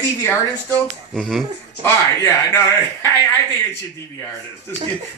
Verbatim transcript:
D V R this though? Mm-hmm. Alright, yeah, no, I, I think it should D V R this. Just